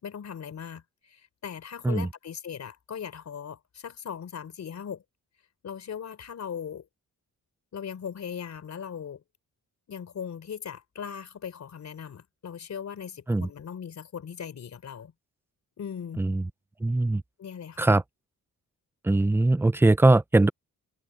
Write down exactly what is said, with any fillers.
ไม่ต้องทำอะไรมาก แต่ถ้าคนแรกอืม ปฏิเสธอะ ก็อย่าท้อ สัก สองสามสี่ห้าหก เราเชื่อว่าถ้าเรา เรายังคงพยายาม แล้วเรายังคงที่จะกล้าเข้าไปขอคำแนะนำอะ เราเชื่อว่าใน สิบ คนอืม มันต้องมีสักคนที่ใจดีกับเรา อืม อืม เนี่ยแหละคค่ะ รับ อืม โอเค ก็เห็น